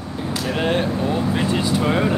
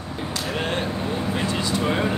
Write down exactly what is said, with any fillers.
Eller, og vintage Toyota.